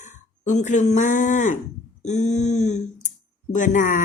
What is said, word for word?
อึมครึมมากอืมเบื่อหน่าย